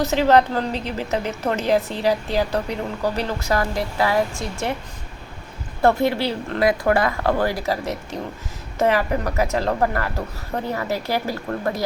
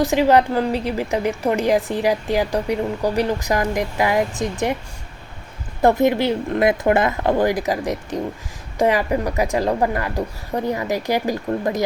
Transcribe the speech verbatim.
दूसरी बात, मम्मी की भी तबीयत थोड़ी ऐसी रहती है तो फिर उनको भी नुकसान देता है चीज़ें, तो फिर भी मैं थोड़ा अवॉइड कर देती हूँ। तो यहाँ पे मैं कहा चलो बना दूँ, और यहाँ देखिए बिल्कुल बढ़िया